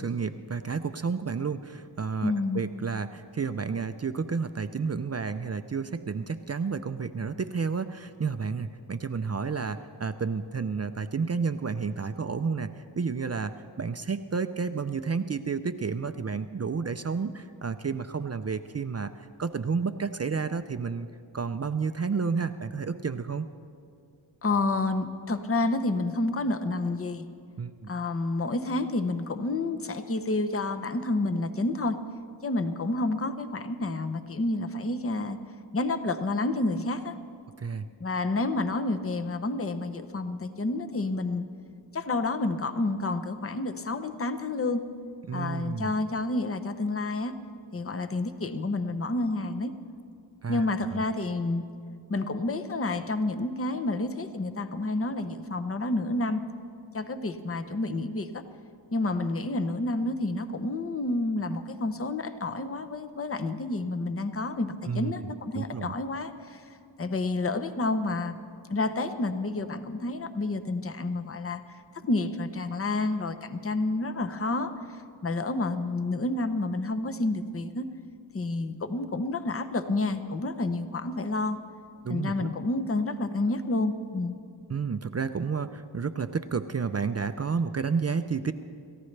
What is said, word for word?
sự nghiệp và cả cuộc sống của bạn luôn. Ờ, đặc Ừm. biệt là khi mà bạn, à, chưa có kế hoạch tài chính vững vàng hay là chưa xác định chắc chắn về công việc nào đó tiếp theo á. Nhưng mà bạn, à, bạn cho mình hỏi là, à, tình hình, à, tài chính cá nhân của bạn hiện tại có ổn hông nè? Ví dụ như là bạn xét tới cái bao nhiêu tháng chi tiêu tiết kiệm á thì bạn đủ để sống, ờ, khi mà không làm việc, khi mà có tình huống bất trắc xảy ra đó thì mình còn bao nhiêu tháng lương ha? Bạn có thể ước chừng được hông? Ờ, thật ra đó thì mình không có nợ nần gì. Ừm. Ờ, mỗi tháng thì mình cũng sẽ chi tiêu cho bản thân mình là chính thôi, chứ mình cũng hông có cái khoản nào mà, kiểu như là, phải, a, gánh áp lực lo lắng cho người khác á. Ô kê. Và nếu mà nói về về mà vấn đề mà dự phòng tài chính á thì mình chắc đâu đó mình còn còn cỡ khoảng được sáu đến tám tháng lương, ờ, cho Ừm. cho có nghĩa là cho tương lai á, thì, gọi là, tiền tiết kiệm của mình, mình bỏ ngân hàng đấy. À, Nhưng mà thật rồi. ra thì mình cũng biết á là trong những cái mà lý thuyết thì người ta cũng hay nói là dự phòng đâu đó nửa năm cho cái việc mà chuẩn bị nghỉ việc á. Nhưng mà mình nghĩ là nửa năm nữa thì nó cũng là một cái con số nó ít ỏi quá với với lại những cái gì mà mình đang có về mặt tài chính Ừm, á, nó cũng thấy đúng ít rồi. ỏi quá. Tại vì lỡ biết đâu mà ra Tết mà bây giờ bạn cũng thấy đó, bây giờ tình trạng mà, gọi là, thất nghiệp rồi tràn lan, rồi cạnh tranh rất là khó, mà lỡ mà nửa năm mà mình hông có xin được việc á thì cũng cũng rất là áp lực nha, cũng rất là nhiều khoản phải lo, thành Đúng ra rồi mình đó. cũng cân rất là cân nhắc luôn. Ừm. Ừm, thực ra cũng, ơ, rất là tích cực khi mà bạn đã có một cái đánh giá chi tiết